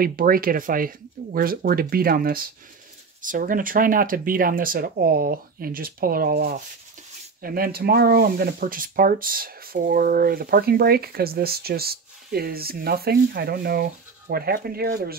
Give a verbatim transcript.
break it if I were to beat on this. So we're going to try not to beat on this at all and just pull it all off. And then tomorrow I'm going to purchase parts for the parking brake because this just is nothing. I don't know what happened here. There was